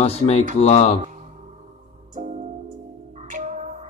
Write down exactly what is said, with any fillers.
Must make love.